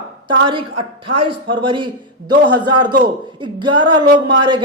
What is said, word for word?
तारीख अट्ठाईस फरवरी दो हजार दो ग्यारह लोग मारे गए।